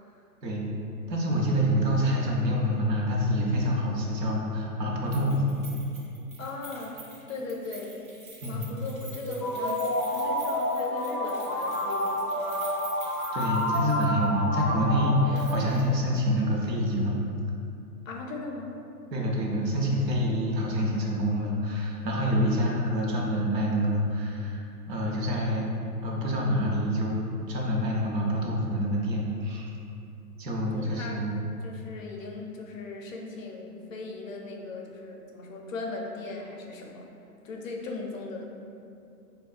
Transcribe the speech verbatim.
对，但是我记得有一道菜叫没有那么辣，但是也非常好吃，叫麻婆豆腐。啊，对对对，麻婆嗯，豆腐这个好像之前听到它在日本好像是有名的。对，在日本很有名，在国内好像已经申请那个非遗了。啊，真的吗？对的对的，申请非遗好像已经成功了。然后有一家那个专门卖那个，呃，就在呃不知道哪里，就专门卖那个麻婆豆腐的那个店，就就是就它就是已经就是申请非遗的那个就是怎么说专门店还是什么？就是最正宗的。